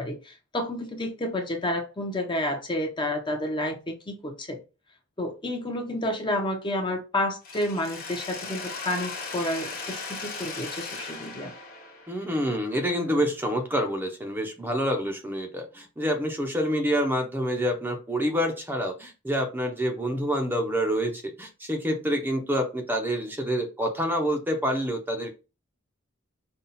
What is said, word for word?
পারি। তখন কিন্তু দেখতে পারি যে তারা কোন জায়গায় আছে, তারা তাদের লাইফ এ কি করছে। তো এইগুলো কিন্তু আসলে আমাকে আমার পাস্ট এর মানুষদের সাথে কিন্তু কানেক্ট করার একটা সুযোগ করে দিয়েছে সোশ্যাল মিডিয়া। হুম, এটা কিন্তু বেশ চমৎকার বলেছেন। বেশ ভালো লাগলো শুনে এটা। যে আপনি সোশ্যাল মিডিয়ার মাধ্যমে যে আপনার পরিবার ছাড়াও যে আপনার যে বন্ধু-বান্ধবরা রয়েছে, সেক্ষেত্রে কিন্তু আপনি তাদের সাথে কথা না বলতে পারলেও তাদের